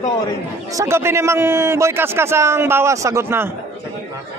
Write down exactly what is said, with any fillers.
Sagutin ni Mang Boy Kaskas ang bawas, sagot na.